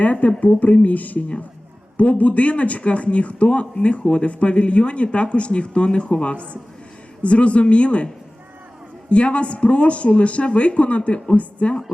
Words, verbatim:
По приміщеннях. По будиночках ніхто не ходив. В павільйоні також ніхто не ховався. Зрозуміли? Я вас прошу лише виконати ось це